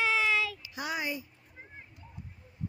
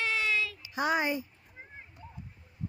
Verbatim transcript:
Hi.